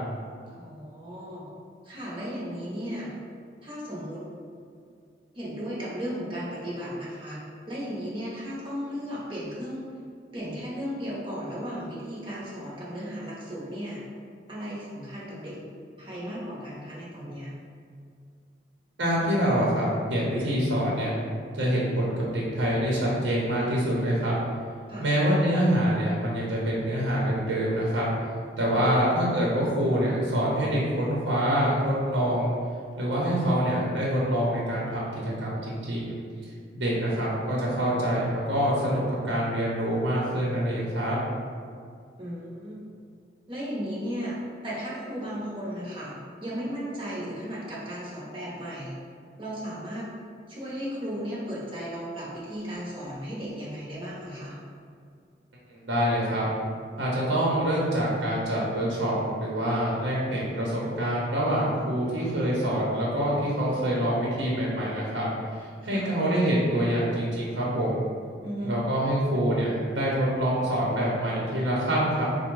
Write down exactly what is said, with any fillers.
ค่ะแล้วอย่างงี้เนี่ยถ้าสมมุติเห็นด้วยกับเรื่องของการปฏิบัตินะคะแล้วอย่างงี้เนี่ยถ้าต้องเลือกเปลี่ยนเครื่องเปลี่ยนแค่เรื่องเดียวก่อนระหว่างวิธีการสอนกับเนื้อหาหลักสูตรเนี่ยอะไรสำคัญกับเด็กไทยมากกว่ากันคะในตอนเนี้ยการที่เราอะครับเปลี่ยนวิธีสอนเนี่ยจะเห็นผลกับเด็กไทยได้ชัดเจนมากที่สุดเลยครับแม้ค่ะว่าเนื้อหาเนี่ยมันยังจะเป็นเนื้อหาเดิมๆนะครับแต่ว่าถ้าเกิดว่าครูเนี่ยสอนให้เด็กค้นคว้าทดลองหรือว่าให้เขาเนี่ยได้ทดลองในการทำกิจกรรมจริงๆเด็กนะครับก็จะเข้าใจแล้วก็สนุกกับการเรียนรู้มากขึ้นนั่นเองครับ อืมแล้วอย่างงี้เนี่ยแต่ถ้าครูบางคนน่ะค่ะยังไม่มั่นใจหรือถนัดกับการสอนแบบใหม่เราสามารถช่วยให้ครูเนี่ยเปิดใจลองปรับวิธีการสอนให้เด็กยังไงได้บ้างอะคะได้เลยครับอาจจะต้องเริ่มจากการจัดเวิร์กช็อปหรือว่าแลกเปลี่ยนประสบการณ์ระหว่างครูที่เคยสอนแล้วก็ที่เขาเคยลองวิธีใหม่ๆอะครับให้เขาค่ะได้เห็นตัวอย่างจริงๆครับผมอือฮึ แล้วก็ให้ครูเนี่ยได้ทดลองสอนแบบใหม่ทีละขั้นครับ